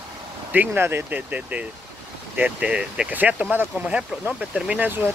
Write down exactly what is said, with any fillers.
digna de, de, de, de, de, de, de que sea tomada como ejemplo. No, hombre, termina en su